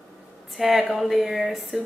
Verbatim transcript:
tag on there, super